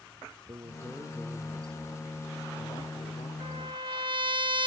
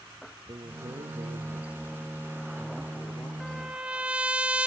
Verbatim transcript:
They were very, very nice. I want, I want